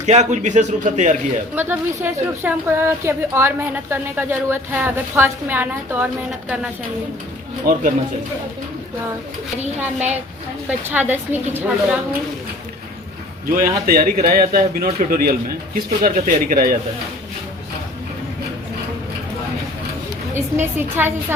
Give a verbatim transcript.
क्या कुछ विशेष रूप से तैयार किया है? मतलब विशेष रूप से हमको लगा कि अभी और मेहनत करने का जरूरत है, अगर फर्स्ट में आना है तो और मेहनत करना चाहिए और करना चाहिए। हाँ है, मैं कक्षा दसवीं की छात्रा हूँ। जो यहाँ तैयारी कराया जाता है विनोद ट्यूटोरियल में, किस प्रकार का तैयारी कराया जाता है? इसमें शिक्षा से